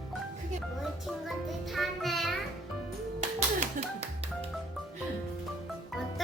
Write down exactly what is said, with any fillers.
우리 친구들 타네.